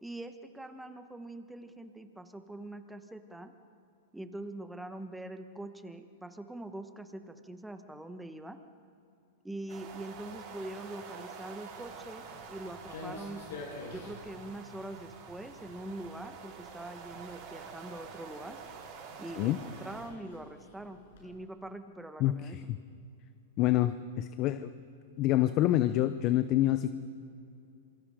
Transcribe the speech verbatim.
Y este carnal no fue muy inteligente y pasó por una caseta y entonces lograron ver el coche. Pasó como dos casetas, quién sabe hasta dónde iba. Y, y entonces pudieron localizar el coche y lo atraparon, yo creo que unas horas después en un lugar, porque estaba yendo, viajando a otro lugar. Y ¿sí? Lo encontraron y lo arrestaron. Y mi papá recuperó la camioneta. Okay. Bueno, es que, bueno, digamos, por lo menos yo, yo no he tenido así